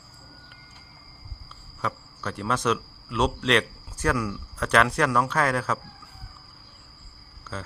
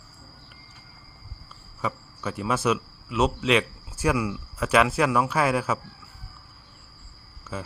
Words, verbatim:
ครับก็จะมาสรุปเลขเสี้ยนอาจารย์เสี้ยนน้องค่ายนะครับ